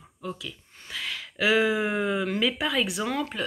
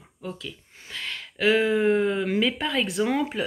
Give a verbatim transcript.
Ok. Euh, mais par exemple,